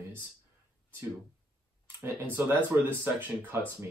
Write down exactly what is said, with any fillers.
is too. And, and so that's where this section cuts me.